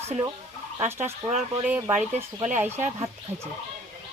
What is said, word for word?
ছিল, কাজ টাজ করার পরে বাড়িতে সকালে আইসা ভাত খাইছে।